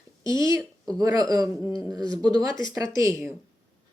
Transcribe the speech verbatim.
і збудувати стратегію.